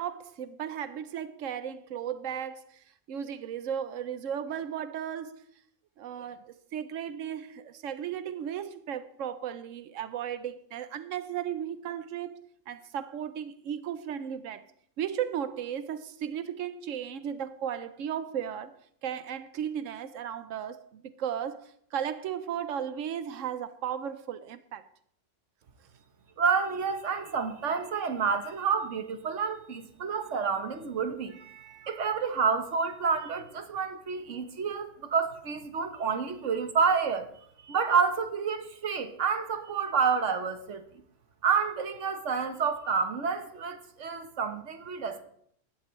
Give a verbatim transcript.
adopt simple habits like carrying cloth bags, using reso- reusable bottles, uh, segregate, segregating waste pre- properly, avoiding ne- unnecessary vehicle trips, and supporting eco-friendly brands. We should notice a significant change in the quality of air ca- and cleanliness around us because collective effort always has a powerful impact. Well, yes, and sometimes I imagine how beautiful and peaceful our surroundings would be if every household planted just one tree each year because trees don't only purify air but also create shade and support biodiversity and bring a sense of calmness, which is something we desperately